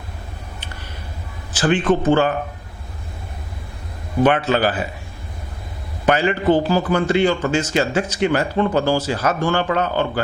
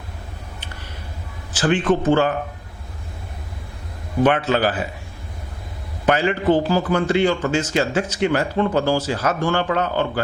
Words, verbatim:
छवि को पूरा वाट लगा है। पायलट को उप मुख्यमंत्री और प्रदेश के अध्यक्ष के महत्वपूर्ण पदों से हाथ धोना पड़ा और